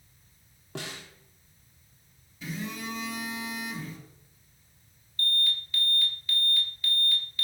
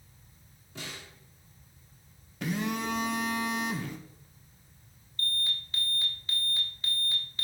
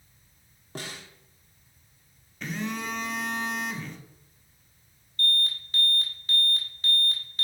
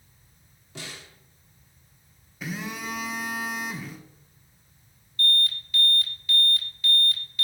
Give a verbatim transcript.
(no speech)